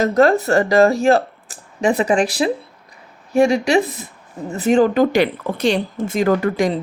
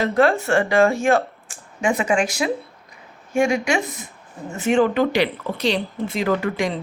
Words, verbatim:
uh, girls, uh, the here there's a correction. Here it is zero to ten. Okay, zero to ten.